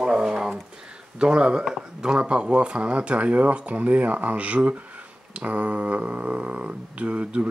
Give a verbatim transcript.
dans la, dans la, dans la paroi, enfin à l'intérieur, qu'on ait un, un jeu euh, de, de